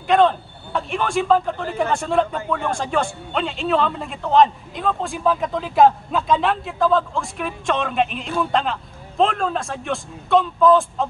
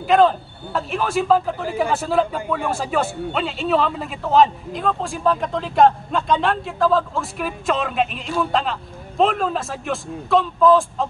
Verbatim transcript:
Karon, ang ingong simbang Katolika nga sinulat nga pulong sa Dios, unya inyo ha man gituan. Ingon po simbang Katolika nga kanang gitawag og scripture nga ingong tanga pulong na sa Dios, composed of